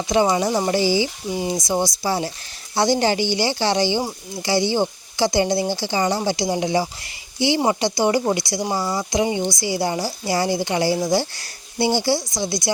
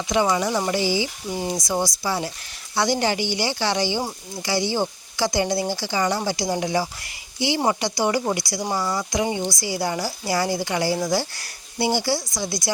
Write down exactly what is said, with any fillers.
പാത്രമാണ് നമ്മുടെ ഈ സോസ് പാൻ. അതിൻ്റെ അടിയിലെ കറയും കരിയും ഒക്കെ തേണ്ട നിങ്ങൾക്ക് കാണാൻ പറ്റുന്നുണ്ടല്ലോ. ഈ മുട്ടത്തോട് പൊടിച്ചത് മാത്രം യൂസ് ചെയ്താണ് ഞാനിത് കളയുന്നത്. നിങ്ങൾക്ക് ശ്രദ്ധിച്ചാൽ